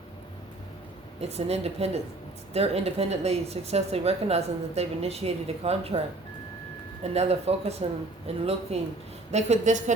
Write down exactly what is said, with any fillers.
It's an independent, they're independently, successfully recognizing that they've initiated a contract. And now they're focusing and looking. They could, this could